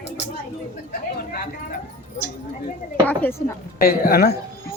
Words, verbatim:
అన్న